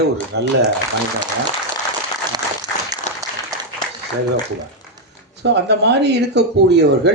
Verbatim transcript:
ஒரு நல்ல பாயிண்டாக கூட. ஸோ அந்த மாதிரி இருக்கக்கூடியவர்கள்